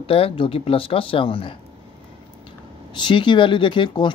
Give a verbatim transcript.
होता है जो कि प्लस का सेवन है। सी की वैल्यू देखें,